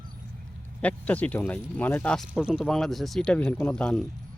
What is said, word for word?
একটা চিটাও নাই, মানে আজ পর্যন্ত বাংলাদেশে চিটাবিহীন কোনো ধান